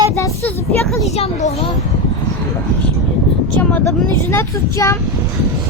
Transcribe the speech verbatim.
Yerden sızıp yakalayacağım da onu. Tutacağım, adamın yüzüne tutacağım.